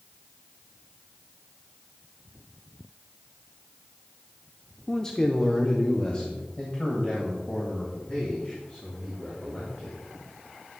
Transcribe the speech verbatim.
Winskin learned a new lesson and turned down a corner of the page so he recollected.